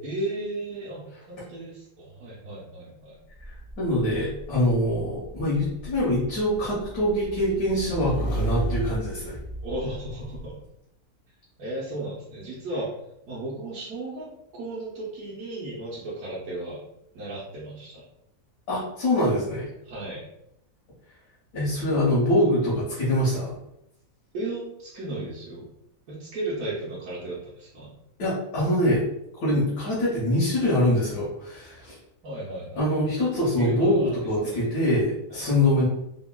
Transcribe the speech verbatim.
ええ、あ、空手ですか。はいはいはいはい。なので、あの、まあ、言ってみれば一応格闘技経験者枠かなっていう感じですね。おお、えー、そうなんですね。実は、まあ、僕も小学校の時に、まあ、ちょっと空手は習ってました。あ、そうなんですね。はい。え、それはあの、防具とかつけてました？いや、つけないですよ。え、つけるタイプの空手だったんですか？いや、あのね、これ、空手ってに種類あるんですよ。はいはいはい。あの、一つはその防具とかをつけて、はい。寸止め